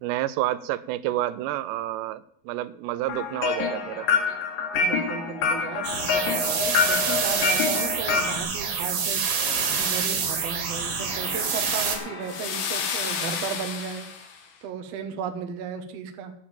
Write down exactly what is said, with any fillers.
नया स्वाद चखने के बाद ना अ, मतलब मज़ा दुगना हो जाएगा तेरा। बिल्कुल, बिल्कुल यार। और जब भी बाहर जाता हूँ तो वहाँ के खाद्य ज़रूर खाता हूँ भाई, तो कोशिश करता हूँ कि वैसा ही कुछ घर पर बन जाए, तो सेम स्वाद मिल जाए उस चीज़ का।